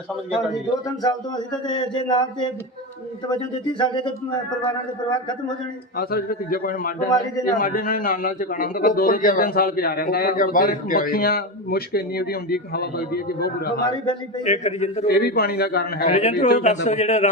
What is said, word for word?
ਸਮਝ ਕੇ ਹਾਂਜੀ ਦੋ ਤਿੰਨ ਸਾਲ ਤੋਂ ਅਸੀਂ ਤਾਂ ਜੇ ਨਾ ਤੇ ਤਵੱਜੋ ਦਿੱਤੀ ਸਾਡੇ ਤੇ ਪਰਿਵਾਰਾਂ ਦੇ ਪਰਿਵਾਰ ਖਤਮ ਹੋ ਜਾਣੇ। ਆ ਸਰ ਜਿਹੜਾ ਤੀਜਾ ਪੁਆਇੰਟ ਮਾਡਾ ਇਹ ਮਾਡੇ ਨਾਲ ਨਾਲ ਨਾਲ ਚਕਾਣਾ ਹੁੰਦਾ ਬਸ ਦੋ ਦੋ ਤਿੰਨ ਸਾਲ ਪਿਆ ਰਹਿੰਦਾ ਹੈ। ਮੱਖੀਆਂ ਮੁਸ਼ਕ ਇੰਨੀ ਉਹਦੀ ਹੁੰਦੀ ਹਵਾ ਵਗਦੀ ਹੈ ਕਿ ਬਹੁਤ ਬੁਰਾ ਬਿਮਾਰੀ ਫੈਲੀ ਪਈ। ਇਹ ਵੀ ਪਾਣੀ ਦਾ ਕਾਰਨ ਹੈ। ਜਿਹੜਾ